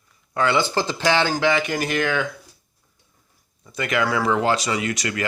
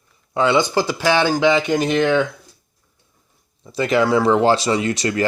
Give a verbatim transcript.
All right, let's put the padding back in here. I think I remember watching on YouTube. You